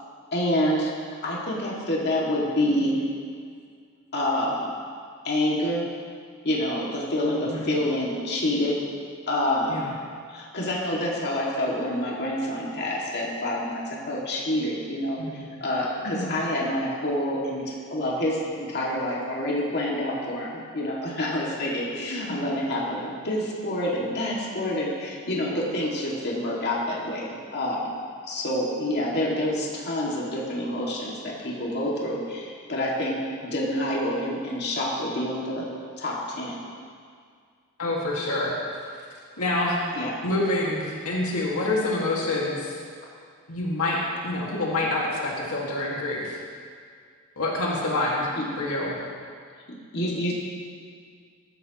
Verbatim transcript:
And I think after that would be um, anger, you know, the feeling of Right. feeling cheated. Um, Yeah. 'Cause I know that's how I felt when my grandson passed at five months. I felt cheated, you know, Mm. uh, 'cause Yeah. I had my whole ent well, his entire life already planned out for him, you know? I was thinking, "I'm gonna have him this sport and that sport," and, you know, but things just didn't work out that way. Um, so, yeah, there there's tons of different emotions that people go through, but I think denial and and shock would be on the top ten. Oh, for sure. Now, Yeah. moving into what are some emotions you might you know, people might not expect to feel during grief? What comes to mind Y for you? you you